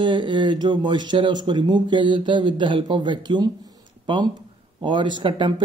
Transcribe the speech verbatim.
जो मॉइस्चर है उसको रिमूव किया जाता है with the help of vacuum pump, और इसका टेम्परेचर